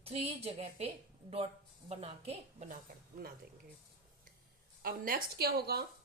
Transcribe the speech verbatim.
Three जगह पे dot बना के बना कर बना देंगे। अब नेक्स्ट क्या होगा,